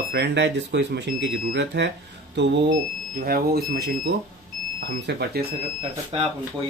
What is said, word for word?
Friend है जिसको इस मशीन की जरूरत है, तो वो जो है वो इस मशीन को हमसे परचेज कर सकता है। आप उनको